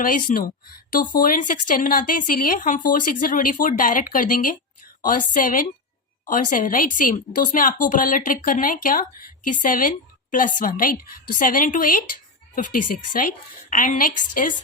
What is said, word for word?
Otherwise no. तो four and six ten बनाते हैं, इसीलिए हम four six twenty four direct कर देंगे और सेवन और सेवन राइट सेम। तो उसमें आपको ऊपर वाला ट्रिक करना है क्या कि सेवन प्लस वन राइट। तो seven into eight fifty six right. And next is